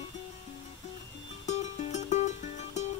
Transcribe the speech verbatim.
(no speech)